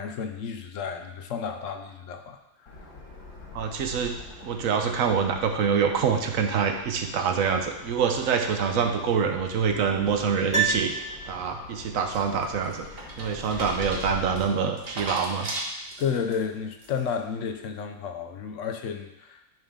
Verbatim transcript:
还是说你一直在你的双打搭子一直在滑？啊，其实我主要是看我哪个朋友有空，我就跟他一起打这样子。如果是在球场上不够人，我就会跟陌生人一起打，一起打双打这样子。因为双打没有单打那么疲劳嘛。对对对，你单打你得全场跑，而且